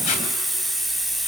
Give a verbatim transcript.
(no speech)